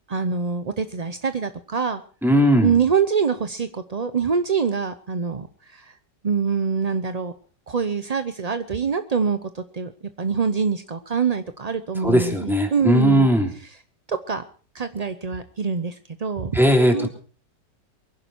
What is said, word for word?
あの、お手伝いしたりだとか、ううん、ん。日本人が欲しいこと、日本人があの、うーん、なんだろう、こういうサービスがあるといいなって思うことって、やっぱ日本人にしかわかんないとかあるとそうで思うんですね。うすよね。うん。ん。とか考えてはいるんですけど、ええええ、とうん。